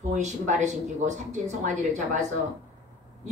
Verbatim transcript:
좋은 신발을 신기고 살찐 송아지를 잡아서